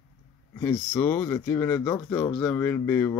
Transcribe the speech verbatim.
so that even a doctor of them will be